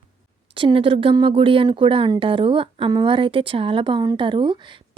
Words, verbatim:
చిన్న దుర్గమ్మ గుడి అని కూడా అంటారు. అమ్మవారైతే చాలా బాగుంటారు.